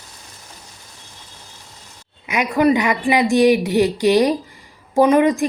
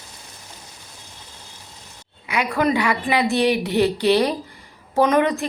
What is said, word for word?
এখন ঢাকনা দিয়ে ঢেকে পনেরো থেকে